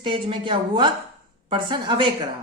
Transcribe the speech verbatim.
Stage में क्या हुआ, पर्सन अवेक रहा।